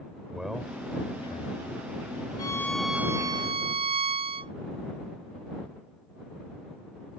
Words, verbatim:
Well,